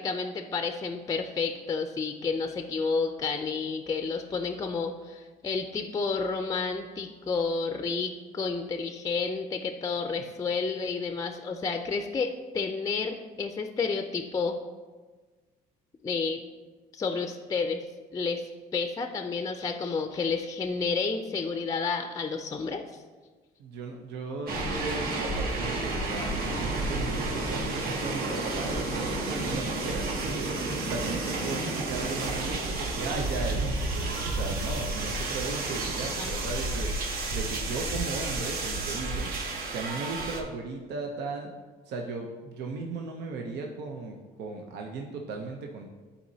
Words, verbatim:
prácticamente parecen perfectos y que no se equivocan y que los ponen como el tipo romántico, rico, inteligente, que todo resuelve y demás. O sea, ¿crees que tener ese estereotipo eh, sobre ustedes les pesa también? O sea, como que les genere inseguridad a, a los hombres. Yo, yo diré esta parte de la esta última palabra, casi políticamente, ya, ya es, o sea, no, no se puede justificar, ¿sabes? De, de que yo como hombre, como te digo, que a mí me gusta la güerita, tal, o sea, yo, yo mismo no me vería con, con alguien totalmente con